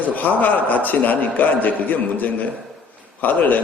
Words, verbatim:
그래서 화가 같이 나니까 이제 그게 문제인 거예요. 화를 내면